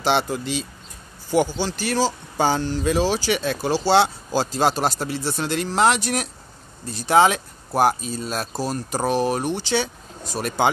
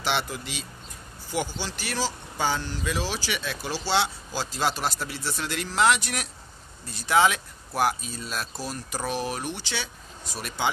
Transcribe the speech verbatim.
stato di fuoco continuo, pan veloce, eccolo qua, ho attivato la stabilizzazione dell'immagine digitale, qua il controluce, sole e palio.